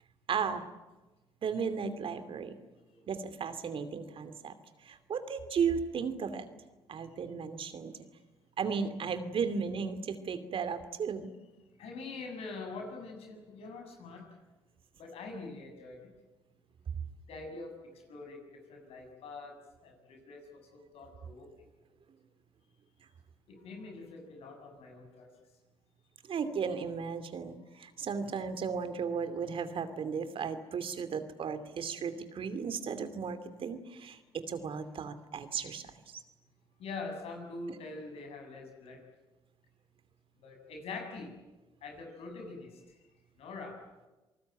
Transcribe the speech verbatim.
Ah, the Midnight Library. That's a fascinating concept. What did you think of it? I've been mentioned. I mean, I've been meaning to pick that up too. I mean, uh, what to mention, you're not smart, but I really enjoyed it. The idea of exploring different life paths and regrets was so thought provoking. It made me reflect a lot on my own choices. I can imagine. Sometimes I wonder what would have happened if I'd pursued that art history degree instead of marketing. It's a well thought exercise. Yeah, some do tell they have less blood, but exactly, at the protagonist, Nora.